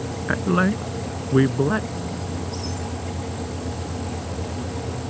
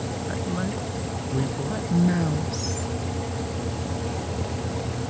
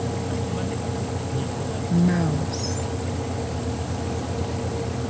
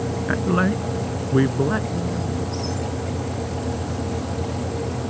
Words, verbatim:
At night, we play. Nice.